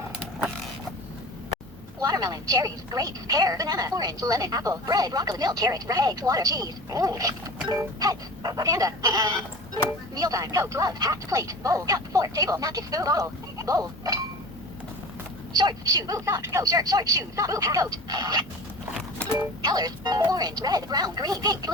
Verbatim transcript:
Watermelon, cherries, grape, pear, banana, orange, lemon, apple, bread, broccoli, milk, carrot, eggs, water, cheese. Pets, panda. Mealtime, coat, glove, hat, plate, bowl, cup, fork, table, napkin, spoon, bottle, bowl. Shorts, shoe, boot, sock, coat, shirt, short, shoe, sock, boot, hat, coat. Colors, orange, red, brown, green, pink, blue.